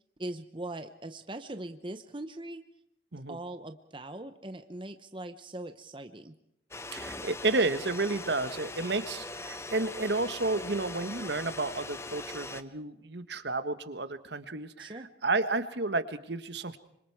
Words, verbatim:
is what, especially this country, is Mhm. all about, and it makes life so exciting. It it is, it really does. It it makes and it also, you know, when you learn about other cultures and you you travel to other countries, Sure. I I feel like it gives you some